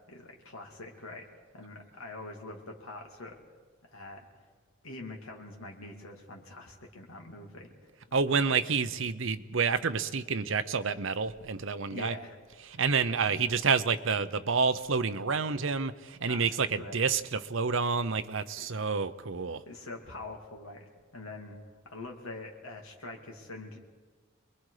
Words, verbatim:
is like classic, right? And I always love the parts where uh, Ian McKellen's Magneto is fantastic in that movie. Oh, when like he's he, he after Mystique injects all that metal into that one guy, yeah. and then uh, he just has like the the balls floating around him, and he makes like a disc to float on. Like that's so cool. It's so powerful, right? And then I love the uh, Stryker's son